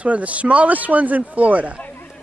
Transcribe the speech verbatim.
It's one of the smallest ones in Florida.